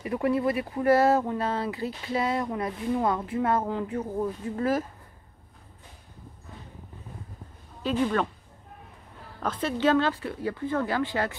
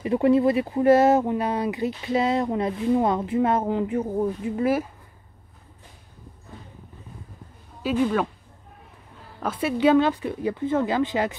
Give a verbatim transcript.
Et donc au niveau des couleurs, on a un gris clair, on a du noir, du marron, du rose, du bleu et du blanc. Alors cette gamme là, parce qu'il y a plusieurs gammes chez Action.